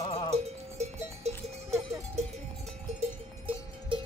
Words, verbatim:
(no speech)